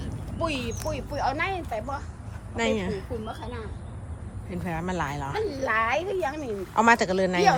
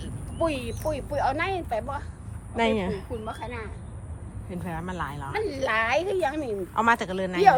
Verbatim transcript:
ปุ๋ยปุ๋ยปุ๋ยเอาในไปบ่ในเนี่ยคุณมะขนาดเห็นแผลมันหลายเหรอมันหลายก็ยังนี่เอามาจากกระเรือนใน